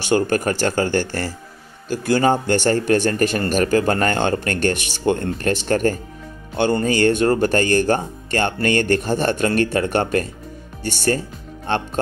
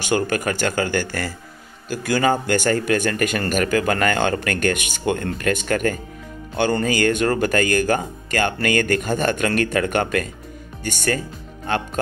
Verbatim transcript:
सौ रुपये खर्चा कर देते हैं। तो क्यों ना आप वैसा ही प्रेजेंटेशन घर पे बनाएं और अपने गेस्ट्स को इम्प्रेस करें। और उन्हें ये ज़रूर बताइएगा कि आपने ये देखा था अतरंगी तड़का पे, जिससे आपका